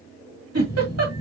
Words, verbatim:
(no speech)